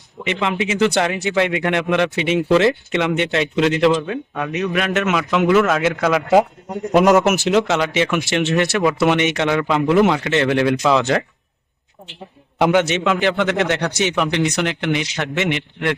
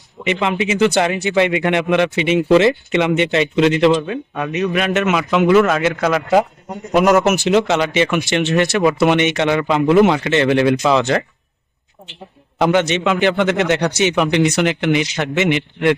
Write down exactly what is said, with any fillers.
এই পাম্পটি কিন্তু চার ইঞ্চি পাইপ এখানে আপনারা ফিটিং করে ক্লাম দিয়ে টাইট করে দিতে পারবেন। আর লিউ ব্র্যান্ডের মাঠ পাম্পগুলোর আগের কালারটা অন্যরকম ছিল, কালারটি এখন চেঞ্জ হয়েছে। বর্তমানে এই কালারের পাম্পগুলো মার্কেটে অ্যাভেলেবেল পাওয়া যায়। আমরা যে পাম্পটি আপনাদেরকে দেখাচ্ছি এই পাম্পটির নিচনে একটা নেট থাকবে, নেটের